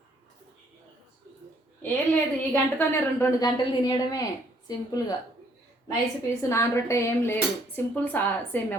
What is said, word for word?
ఏం లేదు, ఈ గంటతోనే రెండు రెండు గంటలు తినేయడమే సింపుల్గా. నైస్ పీసు నాన్ రొట్టె ఏం లేదు, సింపుల్ సా సేమియా